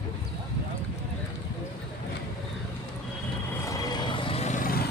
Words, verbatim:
(no speech)